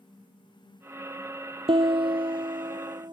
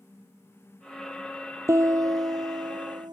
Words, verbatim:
(no speech)